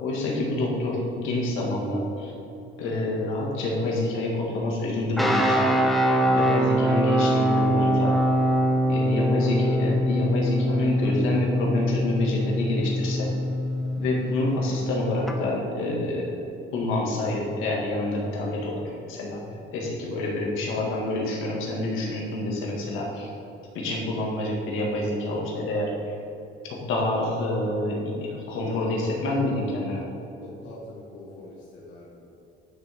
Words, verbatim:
Oysaki bu doktor geniş zamanlı, eee, rahatça yapay zekâyı kodlama sürecinde bulunsa, yapay zekânın geliştiğinden bulunsa, eee, yapay zek eee, yapay zekânın gözlem ve problem çözme becerilerini geliştirse ve bunun asistan olarak da, eee, bulunansaydı eğer yanında bir tane doktor mesela dese ki böyle böyle bir şey var, ben böyle düşünüyorum, sen ne düşünüyorsun dese mesela, tıp için kullanılacak bir yapay zekâ olsa eğer çok daha, ııı, i konforda hissetmez miydin kendini? Çok daha tabii konforlu hissederdim.